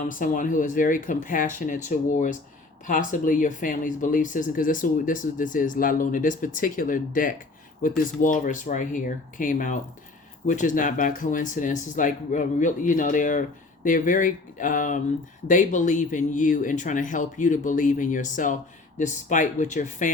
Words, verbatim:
um, someone who is very compassionate towards possibly your family's belief system, because this is this is this is La Luna. This particular deck with this walrus right here came out, which is not by coincidence. It's like uh, real, you know, they're they're very um, they believe in you and trying to help you to believe in yourself, despite what your family